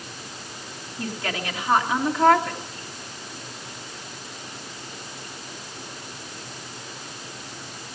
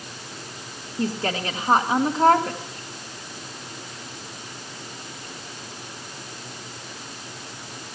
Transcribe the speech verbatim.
He's getting it hot on the carpet.